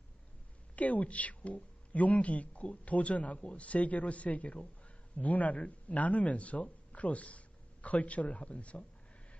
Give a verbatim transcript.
깨우치고 용기 있고 도전하고 세계로 세계로 문화를 나누면서 크로스 컬처를 하면서